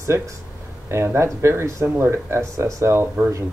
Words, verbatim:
six, and that's very similar to S S L version